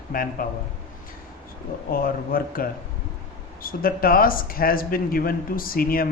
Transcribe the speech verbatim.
manpower or worker. So the task has been given to senior